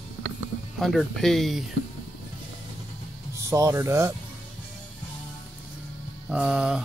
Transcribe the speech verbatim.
one hundred P soldered up. Uh,